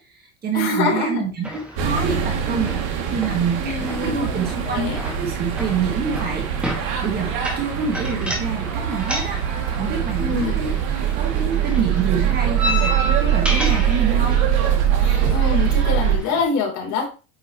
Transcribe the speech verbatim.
Cho nên thành ra mình cảm thấy khó để tập trung khi mà mình cảm thấy cái môi trường xung quanh có cái sự truyền nhiễm như vậy. Bây giờ chưa có nghĩ được ra được cách nào hết á. Không biết bạn có cái có cái kinh nghiệm gì hay hay là cái lời khuyên nào của mình không? Ừ, thực sự là mình rất là hiểu cảm giác